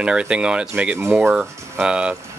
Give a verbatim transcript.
and everything on it to make it more uh,